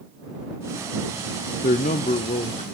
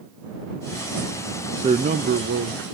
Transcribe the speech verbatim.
Their number will